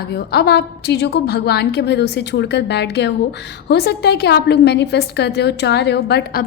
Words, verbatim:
गए हो, अब आप चीज़ों को भगवान के भरोसे छोड़कर बैठ गए हो हो सकता है कि आप लोग मैनिफेस्ट कर रहे हो, चाह रहे हो, बट अब